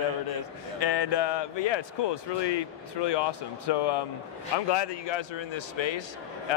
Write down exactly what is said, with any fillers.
whatever it is. And uh, but yeah, it's cool. It's really it's really awesome. So um, I'm glad that you guys are in this space.